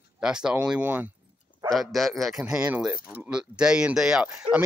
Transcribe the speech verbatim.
That's the only one that, that, that can handle it day in, day out. I mean,